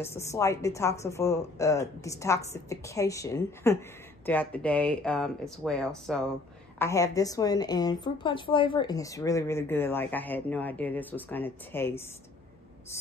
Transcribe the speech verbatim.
Just a slight detoxification, uh, detoxification throughout the day um, as well. So I have this one in fruit punch flavor, and it's really, really good. Like, I had no idea this was going to taste